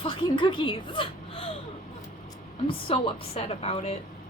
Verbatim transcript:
fucking cookies. I'm so upset about it.